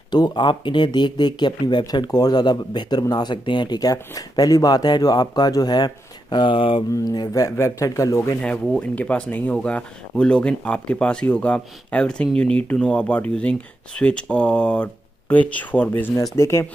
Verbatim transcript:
तो आप इन्हें देख देख के अपनी वेबसाइट को और ज़्यादा बेहतर बना सकते हैं। ठीक है, पहली बात है जो आपका जो है वेबसाइट का लॉगिन है वो इनके पास नहीं होगा, वो लॉगिन आपके पास ही होगा। Everything you need to know about using switch और ट्विच फॉर बिजनेस। देखें